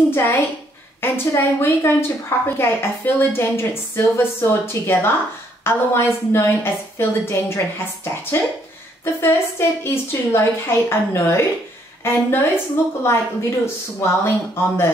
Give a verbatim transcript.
Day, and today we're going to propagate a philodendron silver sword together, otherwise known as philodendron hastatum. The first step is to locate a node, and nodes look like little swelling on the